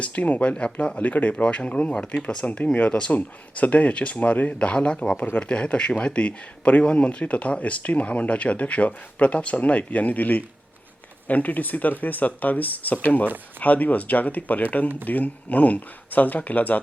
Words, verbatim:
S T mobile ॲपला अलीकडे प्रवाशांकडून वाढती पसंती मिळत असून सध्या याचे सुमारे दहा लाख वापरकर्ते आहेत, अशी माहिती परिवहन मंत्री तथा एस टी महामंडळाचे अध्यक्ष प्रताप सरनाईक यांनी दिली. एम टी डी सीतर्फे सत्तावीस सप्टेंबर हा दिवस जागतिक पर्यटन दिन म्हणून साजरा केला जात